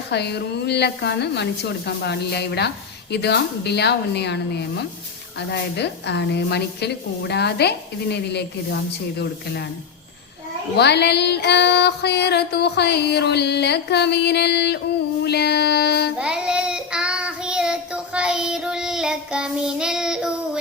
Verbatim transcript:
ഖൈറുലക്കാന്ന് മണിച്ചു കൊടുക്കാൻ പാടില്ല. ഇവിടെ ഇദ്ഗാം ബിലാ ഉന്നയാണ് നിയമം. അതായത് ആണ് മണിക്കൽ കൂടാതെ ഇതിനെതിലേക്ക് ഇദ്ഗാം ചെയ്തു കൊടുക്കലാണ്. വലൽ ആഖിറതു ഖൈറുൽ ലക മിനൽ ഊലാ വലൽ ആഖിറതു ഖൈറുൽ ലക മിനൽ ഊലാ